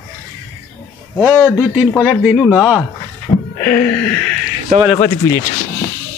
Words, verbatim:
ए दुई तीन प्लेट दिनु न। तपाईँलाई कति प्लेट?